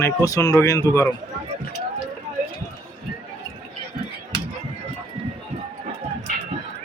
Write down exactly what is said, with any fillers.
প্রচন্ড কিন্তু গরম।